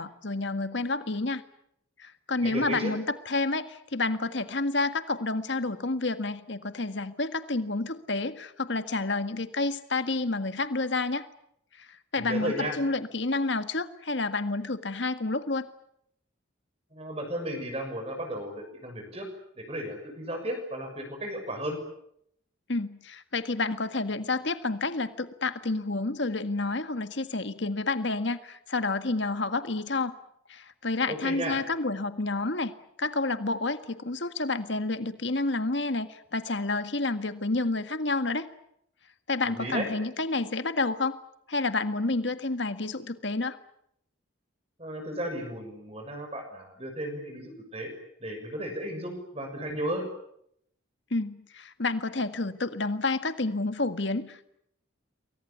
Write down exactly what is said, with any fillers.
rồi nhờ người quen góp ý nha. Còn Nghe nếu được mà đấy bạn chứ. muốn tập thêm ấy, thì bạn có thể tham gia các cộng đồng trao đổi công việc này để có thể giải quyết các tình huống thực tế hoặc là trả lời những cái case study mà người khác đưa ra nhé. Vậy Mình nhớ bạn muốn rồi tập trung nha. luyện kỹ năng nào trước hay là bạn muốn thử cả hai cùng lúc luôn? Ờ, bản thân mình thì đang muốn, a, bắt đầu luyện kỹ năng mềm trước để có thể, à, tự tin giao tiếp và làm việc một cách hiệu quả hơn. Ừm, Vậy thì bạn có thể luyện giao tiếp bằng cách là tự tạo tình huống rồi luyện nói hoặc là chia sẻ ý kiến với bạn bè nha. Sau đó thì nhờ họ góp ý cho. Với lại OK tham gia nha. các buổi họp nhóm này, các câu lạc bộ ấy thì cũng giúp cho bạn rèn luyện được kỹ năng lắng nghe này và trả lời khi làm việc với nhiều người khác nhau nữa đấy. Vậy bạn Hợp có lý cảm thấy đấy. những cách này dễ bắt đầu không? Hay là bạn muốn mình đưa thêm vài ví dụ thực tế nữa? Ờ, thực ra thì mình muốn, a, bạn, à, đưa thêm những cái ví dụ thực tế để mình có thể dễ hình dung và thực hành nhiều hơn. Ừm, Bạn có thể thử tự đóng vai các tình huống phổ biến